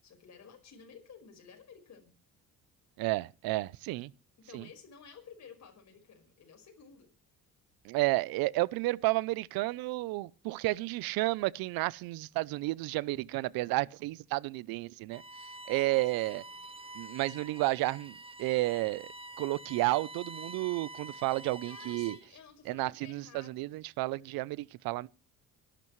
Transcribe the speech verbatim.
Só que ele era latino-americano, mas ele era americano. É, é, sim, Então sim. esse não é o primeiro Papa americano, ele é o segundo. É, é, é o primeiro Papa americano porque a gente chama quem nasce nos Estados Unidos de americano, apesar de ser estadunidense, né? É, mas no linguajar é, coloquial, todo mundo, quando fala de alguém Ah, que sim, eu não tô é falando que nascido é nos Estados errado. Unidos, a gente fala de americano, fala